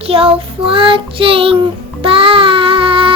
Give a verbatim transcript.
Thank you for watching. Bye.